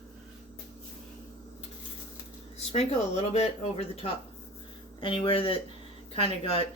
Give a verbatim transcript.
Sprinkle a little bit over the top, anywhere that kind of got